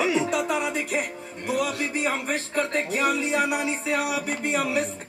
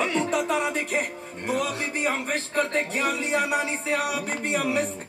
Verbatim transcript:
तारा दिखे तो अभी भी हम विश करते, ज्ञान लिया नानी से हाँ अभी भी हम मिस